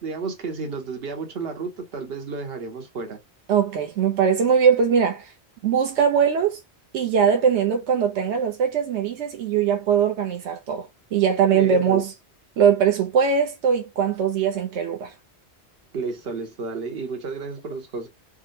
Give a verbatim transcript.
digamos que si nos desvía mucho la ruta, tal vez lo dejaremos fuera. Ok, me parece muy bien. Pues mira, busca vuelos y ya dependiendo cuando tenga las fechas me dices y yo ya puedo organizar todo. Y ya también Eh, vemos lo del presupuesto y cuántos días en qué lugar. listo, listo, dale. Y muchas gracias por tus cosas.